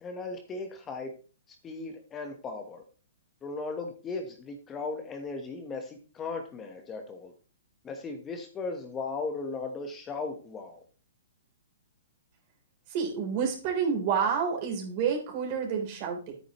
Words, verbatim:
And I'll take hype, speed, and power. Ronaldo gives the crowd energy Messi can't match at all. Messi whispers wow, Ronaldo shout wow. See, whispering wow is way cooler than shouting.